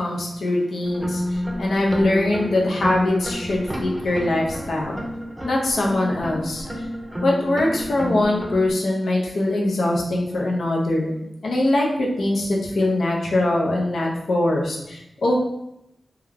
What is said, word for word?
comes to routines, and I've learned that habits should fit your lifestyle, not someone else. What works for one person might feel exhausting for another, and I like routines that feel natural and not forced.